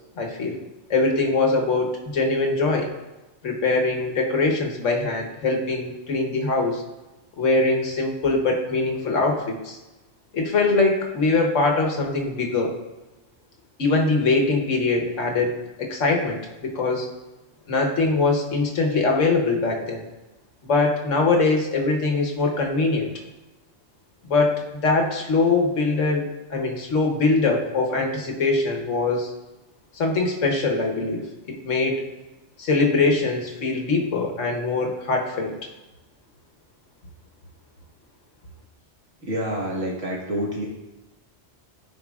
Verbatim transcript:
I feel. Everything was about genuine joy. Preparing decorations by hand, helping clean the house, wearing simple but meaningful outfits. It felt like we were part of something bigger. Even the waiting period added excitement because nothing was instantly available back then. But nowadays, everything is more convenient. But that slow build, I mean, slow build up of anticipation was something special, I believe. It made celebrations feel deeper and more heartfelt. Yeah, like I totally